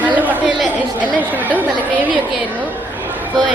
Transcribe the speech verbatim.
നല്ല മുട്ടയെല്ലാം എല്ലാം ഇഷ്ടപ്പെട്ടു. നല്ല ഗ്രേവിയൊക്കെ ആയിരുന്നു. അപ്പോൾ